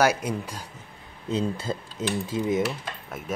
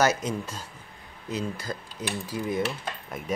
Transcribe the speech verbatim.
Like in inter interior like that.